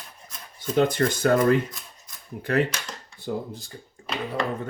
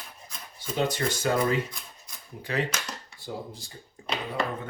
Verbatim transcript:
So that's your celery. Okay, so I'm just going to put that over